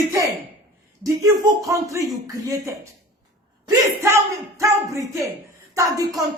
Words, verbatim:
Britain, the evil country you created. Please tell me, tell Britain that the country